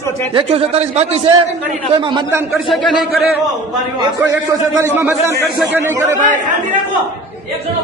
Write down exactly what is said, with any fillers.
એકસો છેતાલીસ બાકી છે તો એમાં મતદાન કરશે કે નહીં કરે? કોઈ એકસો છેતાલીસ માં મતદાન કરશે કે નહીં કરે ભાઈ?